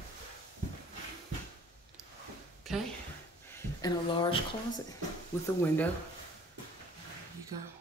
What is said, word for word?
Okay, and a large closet with a window. There you go.